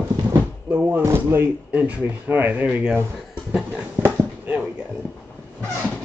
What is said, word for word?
the one was late entry. Alright, there we go. There we got it.